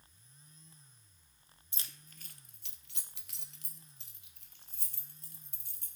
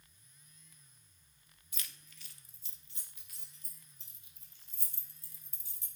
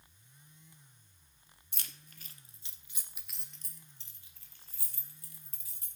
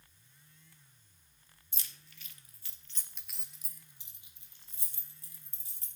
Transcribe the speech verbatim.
(no speech)